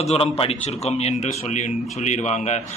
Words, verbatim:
தூரம் படிச்சிருக்கோம் என்று சொல்லி சொல்லிடுவாங்க.